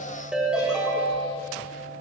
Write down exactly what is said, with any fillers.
(no speech)